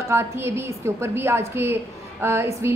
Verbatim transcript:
मुलाकात थी, ये भी इसके ऊपर भी आज के इस